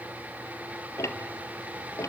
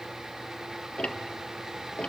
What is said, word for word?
(no speech)